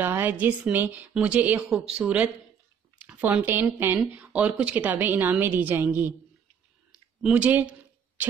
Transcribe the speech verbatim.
रहा है, जिसमें मुझे एक खूबसूरत फाउंटेन पेन और कुछ किताबें इनाम में दी जाएंगी। मुझे